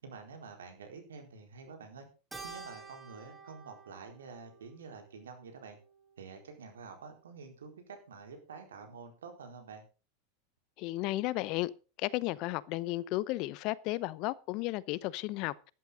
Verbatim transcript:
Nhưng mà nếu mà bạn gợi ý thêm thì hay quá bạn ơi. Nếu mà con người á, không mọc lại như là chỉ như là truyền nhông vậy đó bạn, thì, à, các nhà khoa học á, có nghiên cứu cái cách mà giúp tái tạo mô tốt hơn hông bạn? Hiện nay đó bạn, các cái nhà khoa học đang nghiên cứu cái liệu pháp tế bào gốc cũng như là kỹ thuật sinh học